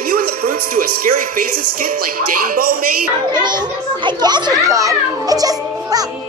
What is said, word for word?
You and the fruits do a scary faces skit like Danebo made? I mean, I guess we could. It's just, well,